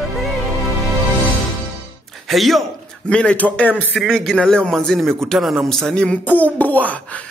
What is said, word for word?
Hey yo, mimi naitwa M C Migi na leo manzi nimekutana na msanii mkubwa.